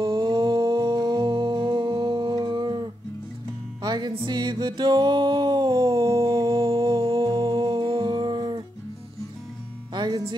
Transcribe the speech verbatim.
I can see the door. I can see